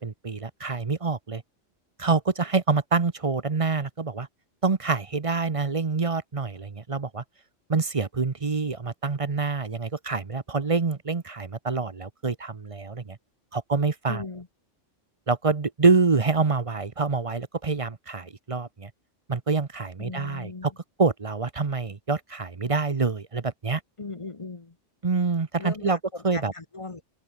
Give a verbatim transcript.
เป็นปีแล้วขายไม่ออกเลย เขาก็จะให้เอามาตั้งโชว์ด้านหน้า แล้วก็บอกว่า "ต้องขายให้ได้นะ เร่งยอดหน่อย" อะไรเงี้ย เราบอกว่า "มันเสียพื้นที่เอามาตั้งด้านหน้า ยังไงก็ขายไม่ได้" เพราะเร่ง เร่งขายมาตลอดแล้ว เคยทำแล้ว อะไรเงี้ย เขาก็ไม่ฟอืัง ม แล้วก็ ด ดื้อให้เอามาไว้ พอเอามาไว้แล้วก็พยายามขายอีกรอบ เงี้ย มันก็ยังขายอไืม่ได้ เขาม ก็โกรธเราว่า "ทำไมยอดขายไม่ได้เลย?" อะไรแบบเนี้ย อืม ๆ อืม ๆ ทเรัิ่ง ๆ ที่เรมหนาัก ก็เคยแบบ ผลงานทางอ้อม